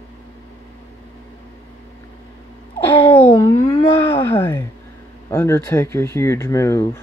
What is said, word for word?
Oh my! Undertaker, huge move.